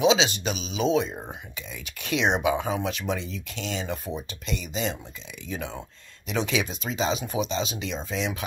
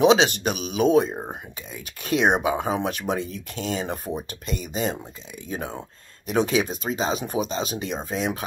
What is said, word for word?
nor does the lawyer, okay, care about how much money you can afford to pay them, okay? You know, they don't care if it's three thousand, four thousand, they are vampires.